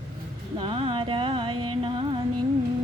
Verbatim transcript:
നാരായണ നിൻ